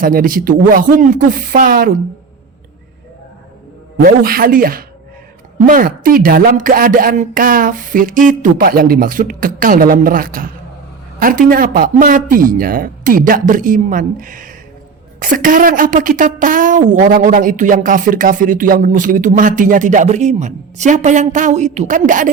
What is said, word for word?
Tanya di situ, wahum kuffarun wa uhaliyah, mati dalam keadaan kafir. Itu Pak yang dimaksud kekal dalam neraka. Artinya apa? Matinya tidak beriman. Sekarang apa kita tahu orang-orang itu yang kafir-kafir itu, yang non-muslim itu matinya tidak beriman? Siapa yang tahu itu? Kan gak ada